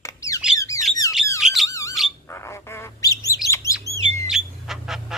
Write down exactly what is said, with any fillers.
(no speech)